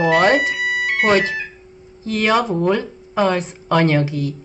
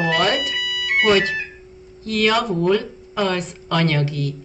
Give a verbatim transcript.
volt, hogy javul az anyagi